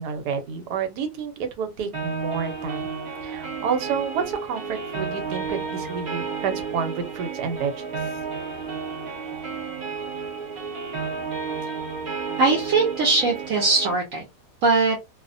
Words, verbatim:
already, or do you think it will take more time? Also, what's a comfort food you think could easily be transformed with fruits and veggies? I think the shift has started, but